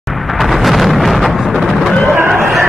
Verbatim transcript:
(no speech)